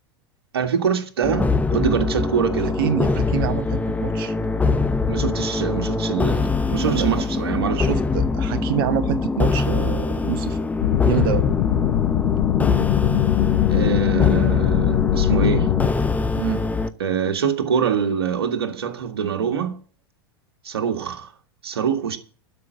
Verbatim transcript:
انا في كوره شفتها، اوديجارد شات كوره كده. حكيمي حكيمي عمل ايه في الماتش؟ ما شفتش ما شفتش ال- ما شفتش لا، الماتش بصراحه يعني، ما اعرفش. شفت حكيمي عمل حته ماتش. يوسف جامد قوي. آه اسمه ايه؟ آه شفت كوره ال- اوديجارد شاتها في دوناروما. صاروخ صاروخ.